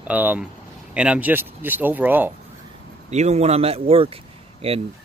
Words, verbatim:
Um, and I'm just, just overall, even when I'm at work and